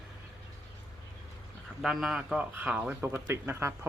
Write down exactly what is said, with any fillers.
ด้านหน้าก็ขาวเป็นปกตินะครับ